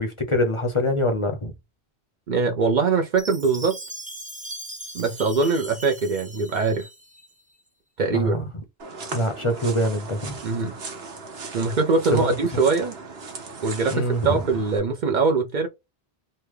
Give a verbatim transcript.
ويفتكر اللي حصل يعني ولا؟ آه، والله انا مش فاكر بالظبط، بس اظن بيبقى فاكر يعني بيبقى عارف تقريبا. آه. لا شكله جامد ده. مم. ومشكلته بس ان هو قديم شويه، والجرافيكس مم. بتاعه في الموسم الاول والتالت